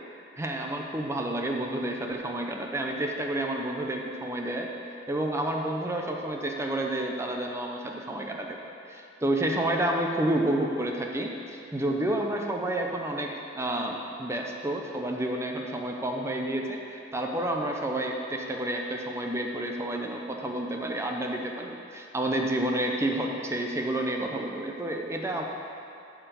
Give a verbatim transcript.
হ্যাঁ, আমার খুব ভালো লাগে বন্ধুদের সাথে সময় কাটাতে। আমি চেষ্টা করি আমার বন্ধুদেরকে সময় দেয়ার এবং আমার বন্ধুরাও সবসময় চেষ্টা করে যে তারা যেন আমার সাথে সময় কাটাতে পারে। তো সেই সময়টা আমি খুবই উপভোগ করে থাকি। যদিও আমরা সবাই এখন অনেক আ ব্যস্ত, সবার জীবনে এখন সময় কম হয়ে গিয়েছে। তারপরেও আমরা সবাই চেষ্টা করি একটা সময় বের করে সবাই যেন কথা বলতে পারি, আড্ডা দিতে পারি। আমাদের জীবনে কি ঘটছে সেগুলো নিয়ে কথা বলতে পারি। তো এটা